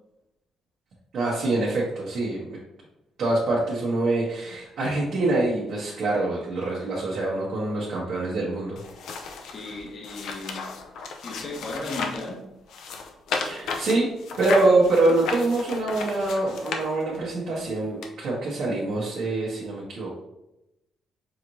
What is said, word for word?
Ah, sí, en efecto, sí. Todas partes uno ve Argentina y pues claro, lo, re- lo asocia uno con los campeones del mundo. ¿Y, y, y usted juega en el mundial? Sí, pero, pero no tuvimos una buena, una buena presentación. Creo que salimos, eh, si no me equivoco.